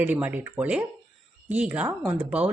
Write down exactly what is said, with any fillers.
Ready ಮಾಡಿ ಇಟ್ಕೊಳ್ಳಿ. ಈಗ ಒಂದು ಬೌಲ್